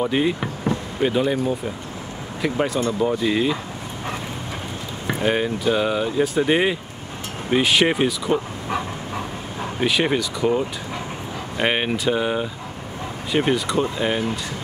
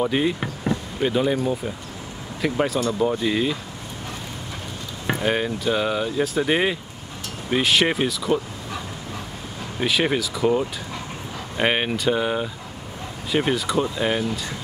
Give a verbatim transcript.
Body. Wait, don't let him move. Yeah. Tick bites on the body. And uh, yesterday we shaved his coat. We shaved his coat and uh, shaved his coat and